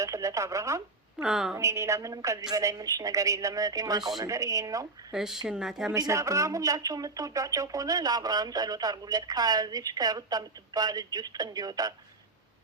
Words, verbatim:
ስለት አብርሃም እኔ ሌላ ምንም ከዚህ በላይ ምንሽ ነገር የለም። ተማቀው ነገር ይሄን ነው። እሺ እናቴ አመሰግናለሁ። አብርሃም ሁላችሁ የምትወዷቸው ከሆነ ለአብርሃም ጸሎት አድርጉለት። ከዚህ ከሩታ የምትባል ልጅ ውስጥ እንዲወጣ